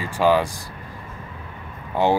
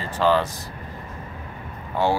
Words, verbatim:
Utah's always